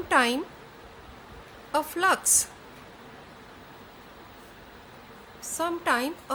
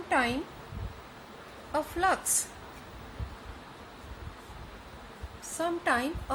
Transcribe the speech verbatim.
time a flux, sometime